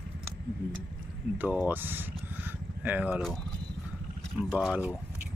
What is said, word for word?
দশ, এগারো, বারো,